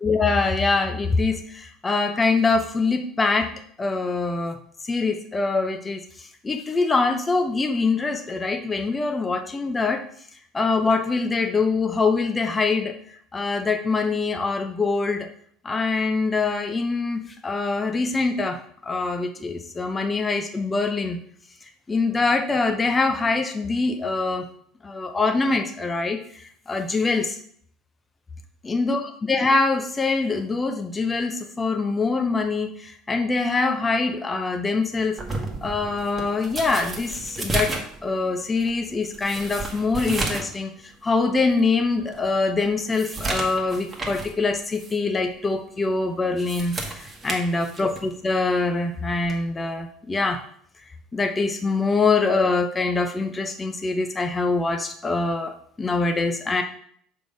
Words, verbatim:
Yeah, yeah, it is uh, kind of fully packed uh, series, uh, which is it will also give interest, right? When we are watching that, uh, what will they do? How will they hide uh, that money or gold? And uh, in uh, recent, uh, uh, which is uh, Money Heist Berlin, in that uh, they have heist the uh, uh, ornaments, right? Uh, jewels in those they have sold those jewels for more money, and they have hide uh, themselves. Uh, yeah, this that uh, series is kind of more interesting, how they named uh, themselves uh, with particular city like Tokyo, Berlin, and uh, professor, and uh, yeah, that is more uh, kind of interesting series I have watched uh, nowadays. And